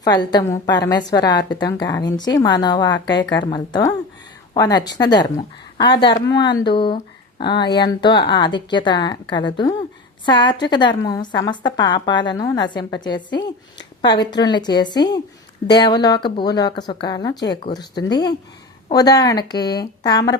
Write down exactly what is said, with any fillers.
ఫలితము పరమేశ్వర అర్పితం గావించి మనోవాకాయ కర్మలతో ఓ నచ్చిన ధర్మం. ఆ ధర్మం అందు ఎంతో ఆధిక్యత కలదు. సాత్విక ధర్మం సమస్త పాపాలను నశింపచేసి పవిత్రుల్ని చేసి దేవలోక భూలోక సుఖాలను చేకూరుస్తుంది. ఉదాహరణకి తామర